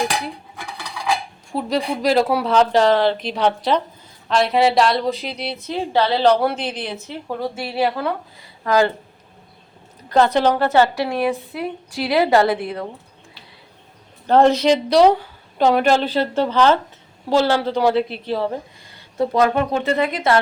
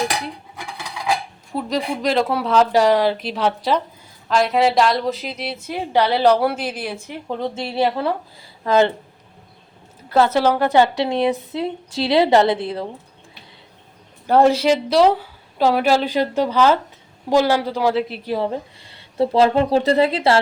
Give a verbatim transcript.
দেখি ফুটবে ফুটবে এরকম ভাব আর কি ভাতটা। আর এখানে ডাল বসিয়ে দিয়েছি, ডালে লবণ দিয়ে দিয়েছি, হলুদ দিইনি এখনও। আর কাঁচা লঙ্কা চারটে নিয়ে এসেছি, চিড়ে ডালে দিয়ে দেবো। ডাল সেদ্ধ, টমেটো আলু সেদ্ধ, ভাত, বললাম তো তোমাদের কি কি হবে। তো পরপর করতে থাকি। তার